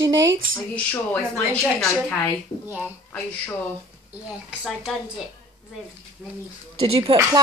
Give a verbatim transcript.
You need? Are you sure? Is my gin okay? Yeah. Are you sure? Yeah, because I done it with... Did you put a